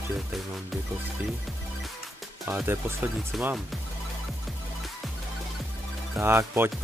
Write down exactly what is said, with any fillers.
Tady mám dvě kosti. Ale to je poslední, co mám. Tak, pojď.